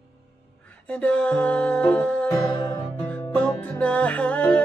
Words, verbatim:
And I won't deny